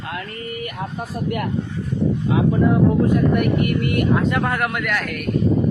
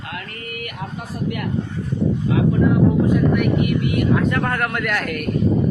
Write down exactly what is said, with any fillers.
आणि आता सध्या आपण बघू शकताय की मी अशा भागामध्ये आहे